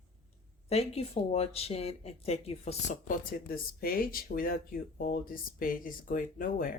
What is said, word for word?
Thank you for watching, and thank you for supporting this page. Without you, all this page is going nowhere.